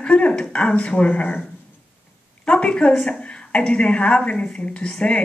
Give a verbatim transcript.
couldn't answer her. Not because I didn't have anything to say,